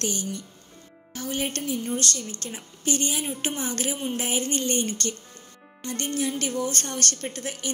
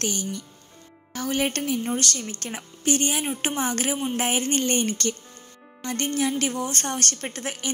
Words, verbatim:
തേങ്ങി. രാഹുലേട്ടൻ എന്നോട് ക്ഷമിക്കണം. പിരിയാൻ ഒട്ടും ആഗ്രഹമുണ്ടായിരുന്നില്ല എനിക്ക്. ആദ്യം ഞാൻ ഡിവോഴ്സ് ആവശ്യപ്പെട്ടത്